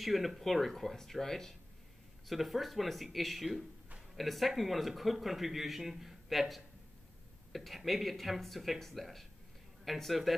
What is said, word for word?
issue and a pull request, right? So the first one is the issue, and the second one is a code contribution that att maybe attempts to fix that. And so if that's